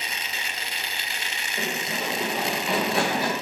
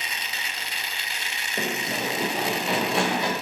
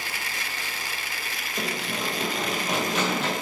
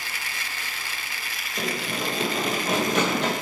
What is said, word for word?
(no speech)